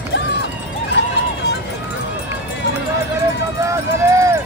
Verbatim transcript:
Dale, dale, dale.